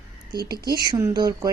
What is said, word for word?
এটিকে সুন্দর করে